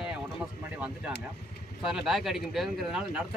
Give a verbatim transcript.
உடம்பு பண்ணி வந்துட்டாங்க. ஸோ அதில் பேக் அடிக்க முடியாதுங்கிறதுனால நடத்த